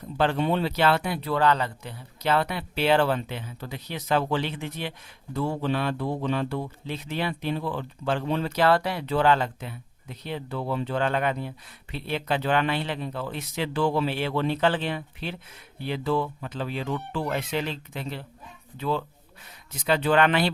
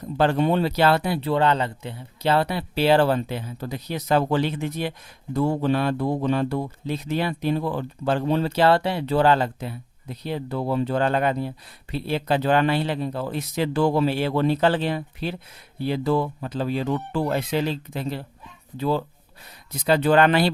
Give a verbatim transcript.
वर्गमूल में क्या होते हैं, जोड़ा लगते हैं, क्या होते हैं, पेयर बनते हैं। तो देखिए सबको लिख दीजिए, दो गुना दो गुना दो लिख दिया तीन को, और वर्गमूल में क्या होते हैं, जोड़ा लगते हैं। देखिए दो को हम जोड़ा लगा दिए, फिर एक का जोड़ा नहीं लगेगा, और इससे दो को में एक को निकल गया, फिर ये दो मतलब ये रूट टू ऐसे लिख देंगे। जो जिसका जोड़ा नहीं